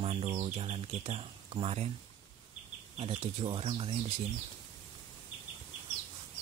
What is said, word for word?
Mandu jalan kita kemarin ada tujuh orang katanya di sini.